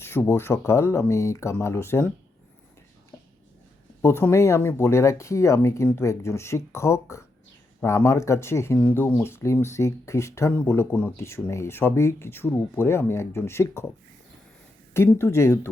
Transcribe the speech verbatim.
শুভ সকাল। আমি কামাল হোসেন। প্রথমেই আমি বলে রাখি, আমি কিন্তু একজন শিক্ষক। আমার কাছে হিন্দু, মুসলিম, শিখ, খ্রিস্টান বলে কোনো কিছু নেই। সবই কিছুর উপরে আমি একজন শিক্ষক। কিন্তু যেহেতু